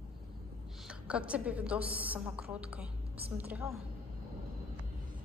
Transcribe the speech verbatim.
Как тебе видос с самокруткой? Посмотрела?